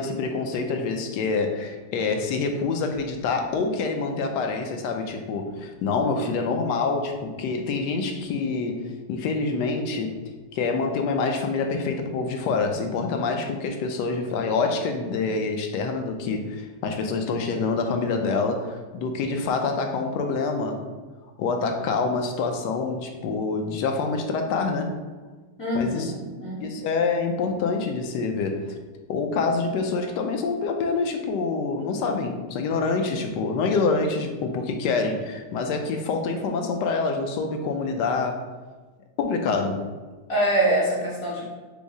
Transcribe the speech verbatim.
esse preconceito, às vezes, que é, é, se recusa a acreditar ou querem manter a aparência, sabe? Tipo, não, meu filho é normal, tipo, porque tem gente que, infelizmente, quer manter uma imagem de família perfeita pro povo de fora. Se importa mais com o que as pessoas, a ótica externa do que as pessoas estão enxergando da família dela, do que, de fato, atacar um problema ou atacar uma situação, tipo, de a forma de tratar, né? Uhum. Mas isso, isso é importante de se ver. Ou casos de pessoas que também são apenas, tipo, não sabem, são ignorantes, tipo, não ignorantes, tipo, porque querem, mas é que faltou informação para elas, não soube como lidar. É complicado. É, essa questão de